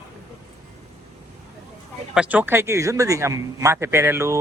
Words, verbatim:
પછી ચોખ્ખાઈ કેવી છે ને બધી, આમ માથે પહેરેલું